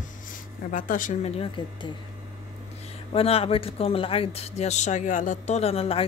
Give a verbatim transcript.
أربعطاش مليون كتاك. وانا عبيت لكم العقد ديال الشاريو على الطول. انا العقد